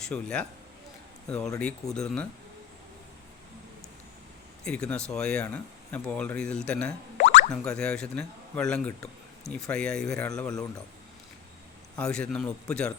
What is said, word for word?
ആവശ്യമില്ല. അത് ഓൾറെഡി കുതിർന്ന് ഇരിക്കുന്ന സോയയാണ്. അപ്പോൾ ഓൾറെഡി ഇതിൽ തന്നെ നമുക്ക് അത്യാവശ്യത്തിന് വെള്ളം കിട്ടും. ഈ ഫ്രൈ ആയി വരാനുള്ള വെള്ളം ഉണ്ടാവും. ആവശ്യത്തിന് നമ്മൾ ഉപ്പ് ചേർത്ത്